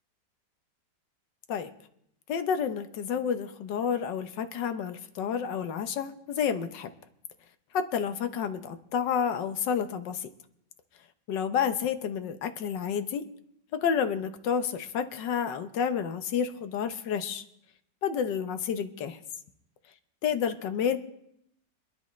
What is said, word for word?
طيب، تقدر إنك تزود الخضار أو الفاكهة مع الفطار أو العشاء زي ما تحب، حتى لو فاكهة متقطعة أو سلطة بسيطة. ولو بقى زهقت من الأكل العادي، فجرب إنك تعصر فاكهة أو تعمل عصير خضار فريش بدل العصير الجاهز. تقدر كمان